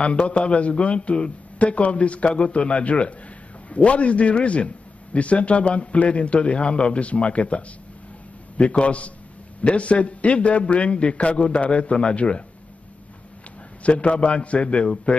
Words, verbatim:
and Dotterverse is going to take off this cargo to Nigeria. What is the reason? The central bank played into the hand of these marketers, because they said if they bring the cargo direct to Nigeria, central bank said they will pay